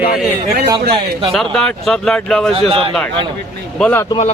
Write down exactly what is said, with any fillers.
सरदाट सरदाट लावायचे सरदाट. बोला तुम्हाला